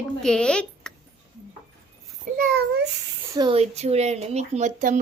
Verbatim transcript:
cake so చూడండి మీకు మొత్తం